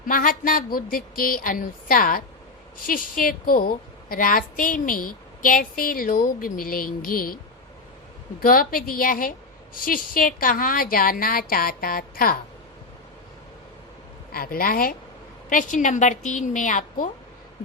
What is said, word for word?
महात्मा बुद्ध के अनुसार शिष्य को रास्ते में कैसे लोग मिलेंगे? गप दिया है, शिष्य कहाँ जाना चाहता था। अगला है प्रश्न नंबर तीन में आपको